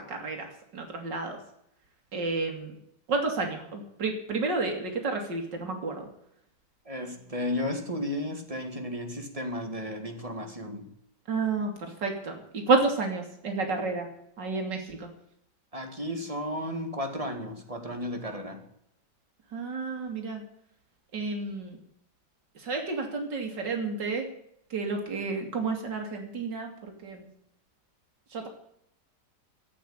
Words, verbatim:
carreras en otros lados. Eh, ¿Cuántos años? Pri- primero, de, ¿de qué te recibiste? No me acuerdo. Este, yo estudié este, ingeniería en sistemas de, de información. Ah, perfecto. ¿Y cuántos años es la carrera ahí en México? Aquí son cuatro años, cuatro años de carrera. Ah, mira. Em, sabés que es bastante diferente que lo que, como es en Argentina, porque yo